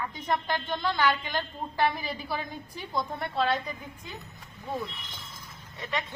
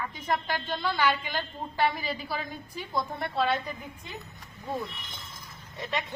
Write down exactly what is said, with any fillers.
পাটিসাপটার জন্য নারকেলের পুরটা আমি রেডি করে নিচ্ছি। প্রথমে কড়াইতে দিচ্ছি গুড়, এটা